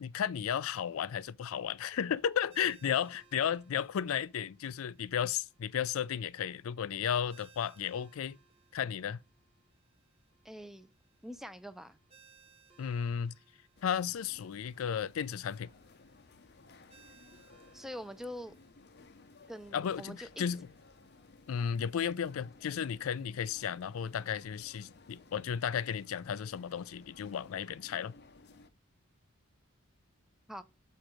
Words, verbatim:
你看你要好玩还是不好玩？你要你要你要困难一点，就是你不要你不要设定也可以，如果你要的话也 OK，看你呢。哎，你想一个吧。嗯，它是属于一个电子产品所以我们就啊，不就跟我们就一就是嗯，也不用不用不用，就是你可以你可以想，然后大概就是你我就大概跟你讲它是什么东西，你就往那一边猜咯。好，